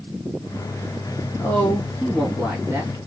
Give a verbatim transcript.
Oh, he won't like that.